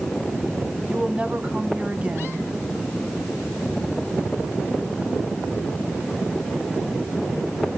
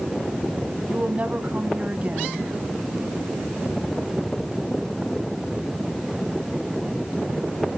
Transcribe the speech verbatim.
You will never come here again.